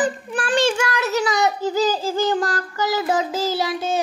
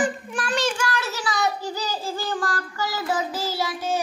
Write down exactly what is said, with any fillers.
mummy ఇవి అడిగిన ఇవి ఇవి మా అక్కలు దొడ్డి ఇలాంటి